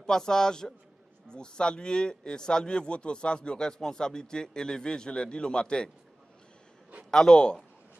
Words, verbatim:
Au passage, vous saluez et saluez votre sens de responsabilité élevé, je l'ai dit le matin. Alors,